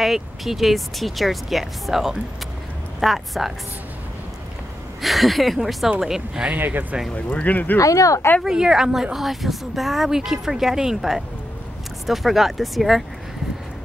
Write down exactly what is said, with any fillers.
Like P J's teacher's gift, so that sucks. We're so late. I kept saying like we're gonna do it. I know, every year I'm like, oh, I feel so bad, we keep forgetting, but still forgot this year.